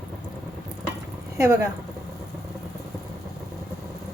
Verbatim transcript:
हे बघा